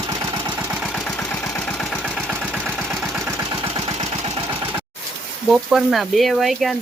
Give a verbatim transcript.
બપોરના બે વાગ્યા